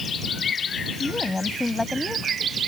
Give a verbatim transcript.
You one seemed like a new creature.